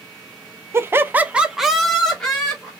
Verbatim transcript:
(no speech)